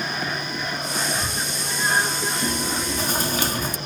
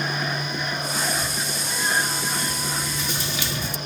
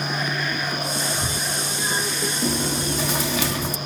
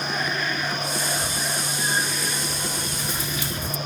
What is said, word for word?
(no speech)